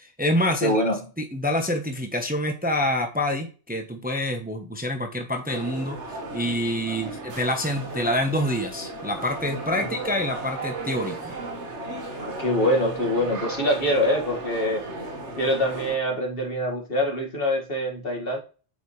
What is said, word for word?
Es más, Qué él bueno. ti- da la certificación esta PADI, que tú puedes bu- bucear en cualquier parte del mundo y te la hacen, te la dan en dos días, la parte práctica y la parte teórica. Qué bueno, qué bueno. Pues sí la quiero, ¿eh? Porque quiero también aprender bien a bucear. Lo hice una vez en Tailandia